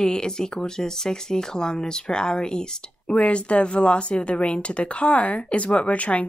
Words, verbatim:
is equal to sixty kilometers per hour east. Whereas the velocity of the rain to the car is what we're trying